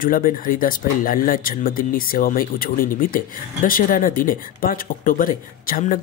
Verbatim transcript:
ઝુલાબેન હરિદાસભાઈ લાલના જન્મદિનની સેવામય ઉજવણી નિમિત્તે દશેરાના દિને પાંચ ઓક્ટોબરે જામનગર